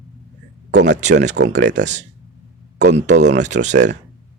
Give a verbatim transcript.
con acciones concretas, con todo nuestro ser.